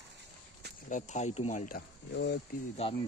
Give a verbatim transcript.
এটা Thai two মালটা, দারুণ